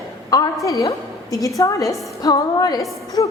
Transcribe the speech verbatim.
Arterium digitalis palmaris